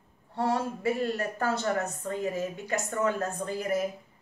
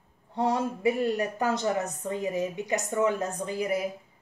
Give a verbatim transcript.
هون بالطنجرة الصغيرة بكسرولة صغيرة